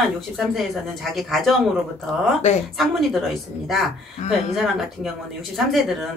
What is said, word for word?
육십삼 세에서는 자기 가정으로부터 네. 상문이 들어 있습니다. 아. 이 사람 같은 경우는 육십삼 세들은